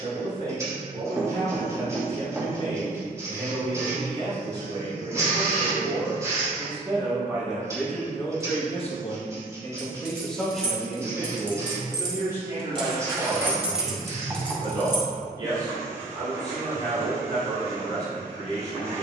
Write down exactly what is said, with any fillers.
Circle the thing, roll the challenge that you've yet been made, and handle the A D F this way brings us to the war, instead of by that rigid military discipline and complete assumption of the individual as a mere standardized quality. The dog. Yes, I would sooner have a pepper than the rest of the creation.